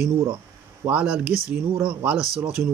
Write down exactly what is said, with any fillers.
نورا وعلى الجسر نورا وعلى الصراط نورا.